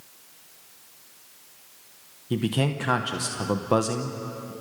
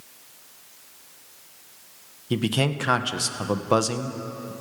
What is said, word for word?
He became conscious of a buzzing,